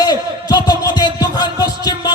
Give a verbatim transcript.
যত মদের দোকান পশ্চিম